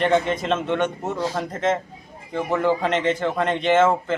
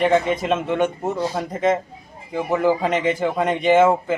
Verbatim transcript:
জায়গা গিয়েছিলাম দৌলতপুর, ওখান থেকে কেউ বললো ওখানে গেছে, ওখানে যেও